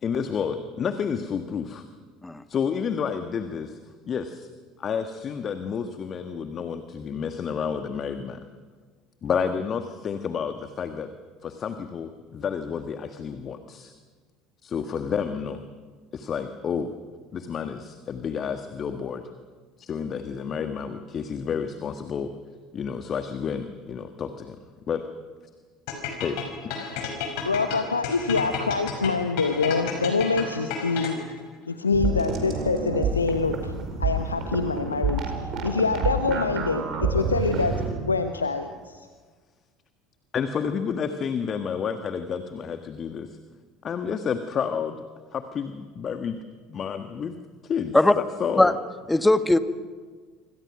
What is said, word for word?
in this world, nothing is foolproof. So even though I did this, yes, I assumed that most women would not want to be messing around with a married man. But I did not think about the fact that for some people, that is what they actually want. So for them, no. It's like, oh, this man is a big-ass billboard showing that he's a married man with kids, he's very responsible, you know, so I should go and, you know, talk to him. But, hey. It means that this person is saying, I am happy in my marriage. If you are there, it will tell you that go and try this. And for the people that think that my wife had a gun to my head to do this, I'm just a proud, happy, married man with kids. But, That's all. But it's okay.